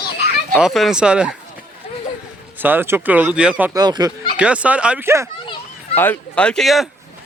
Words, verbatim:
Aferin Sare. Sare çok yoruldu. Diğer parklara bakıyor. Gel Sare. Aybüke. Ay Aybüke gel.